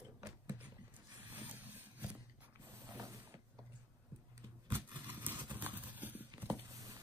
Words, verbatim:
(no speech)